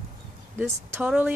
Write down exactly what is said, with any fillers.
This totally